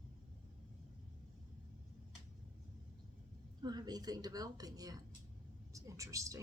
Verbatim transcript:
I don't have anything developing yet. It's interesting.